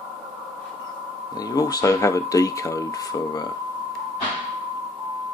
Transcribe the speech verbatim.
You also have a decode for uh,